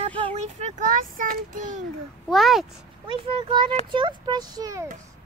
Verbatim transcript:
But we forgot something. What? We forgot our toothbrushes.